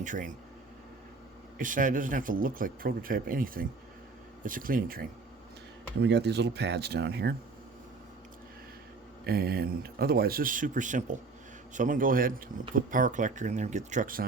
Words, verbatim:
train. Besides, it doesn't have to look like prototype anything. It's a cleaning train. And we got these little pads down here. And otherwise, this is super simple. So I'm going to go ahead and put power collector in there and get the truck signed.